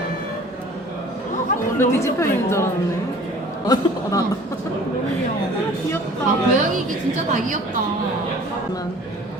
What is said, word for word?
근데 뒤집혀있는 줄 알았네. 어, 나도. 너무 귀여워. 아, 귀엽다. 아, 고양이기 진짜 다 귀엽다.